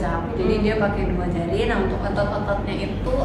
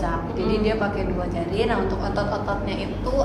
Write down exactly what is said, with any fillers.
Jadi dia pakai buat jari. Nah untuk otot-ototnya itu